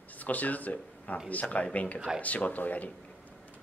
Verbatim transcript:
少しずつ、まあ、社会勉強とか仕事をやり